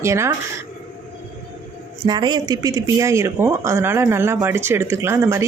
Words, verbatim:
ஏன்னா நிறைய திப்பி திப்பியாக இருக்கும், அதனால் நல்லா வடித்து எடுத்துக்கலாம். இந்த மாதிரி